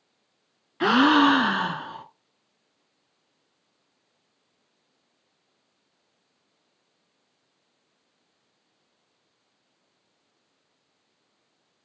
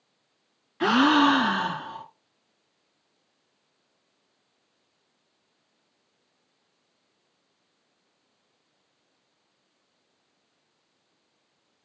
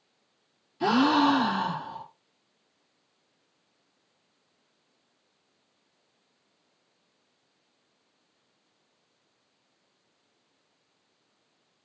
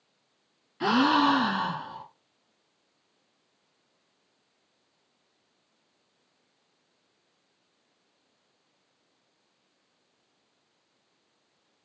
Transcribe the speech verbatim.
(no speech)